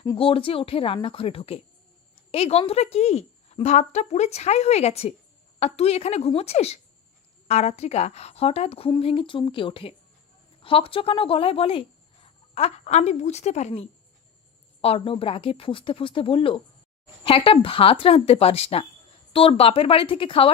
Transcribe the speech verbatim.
গর্জে ওঠে রান্নাঘরে ঢোকে। এই গন্ধটা কি? ভাতটা পুড়ে ছাই হয়ে গেছে, আর তুই এখানে ঘুমোচ্ছিস? আরাত্রিকা হঠাৎ ঘুম ভেঙে চমকে ওঠে, হকচকানো গলায় বলে, আমি বুঝতে পারিনি। অর্ণব রাগে ফুঁসতে ফুঁসতে বলল, একটা ভাত রাঁধতে পারিস না? তোর বাপের বাড়ি থেকে খাওয়া